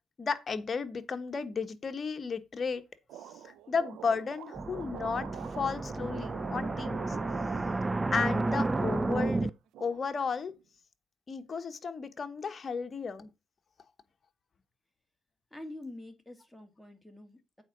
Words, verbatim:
The adult become the digitally literate, the burden who not fall slowly on teens, and the over, overall ecosystem become the healthier. And you make a strong point, you know.